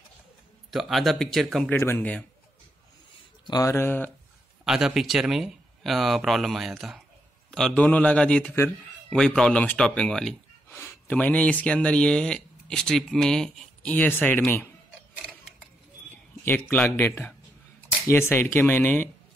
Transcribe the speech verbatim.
तो आधा picture complete बन गया और आधा पिक्चर में प्रॉब्लम आया था और दोनों लगा दिए थे, फिर वही प्रॉब्लम स्टॉपिंग वाली। तो मैंने इसके अंदर ये स्ट्रिप में ये साइड में एक क्लॉक डेटा, ये साइड के मैंने